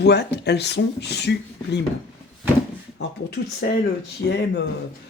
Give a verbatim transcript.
boîtes, elles sont sublimes. Alors pour toutes celles qui aiment